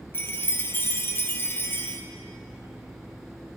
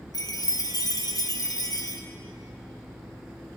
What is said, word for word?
(no speech)